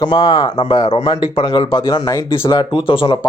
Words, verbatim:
நம்ம ரொமான்டிக் படங்கள் பார்த்தீங்கன்னா நைன்டிஸில் டூ தௌசண்டில்